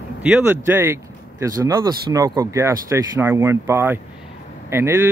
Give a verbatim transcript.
The other day, there's another Sunoco gas station I went by, and it